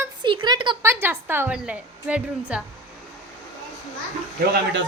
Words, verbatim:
Secret कप्पाच जास्त आवडलाय बेडरूमचा.